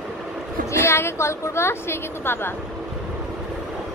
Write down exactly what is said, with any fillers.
যে আগে কল করবা সে কিন্তু বাবা।